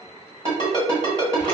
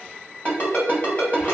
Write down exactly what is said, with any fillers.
(no speech)